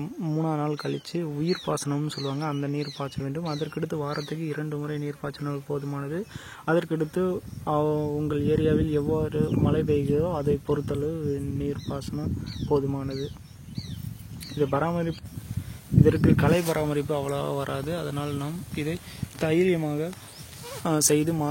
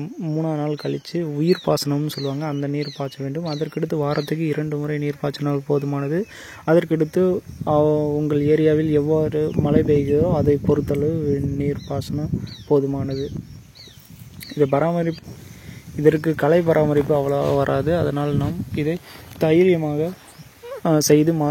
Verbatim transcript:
மூணாம் நாள் கழித்து உயிர் பாசனம்னு சொல்லுவாங்க, அந்த நீர் பாய்ச்ச வேண்டும். அதற்கடுத்து வாரத்துக்கு இரண்டு முறை நீர் பாய்ச்சினால் போதுமானது. அதற்கடுத்து உங்கள் ஏரியாவில் எவ்வாறு மழை பெய்கிறதோ அதை பொறுத்தளவு நீர் பாசனம் போதுமானது. இதை பராமரிப்பு இதற்கு களை பராமரிப்பு அவ்வளோவா வராது. அதனால் நாம் இதை தைரியமாக செய்து